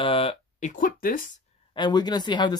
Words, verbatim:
uh, equip this, and we're gonna see how the